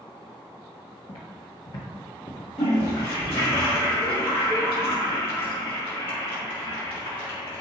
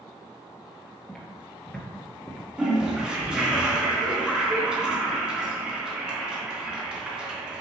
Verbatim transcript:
(no speech)